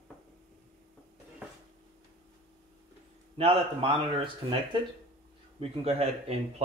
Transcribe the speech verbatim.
Now that the monitor is connected, we can go ahead and plug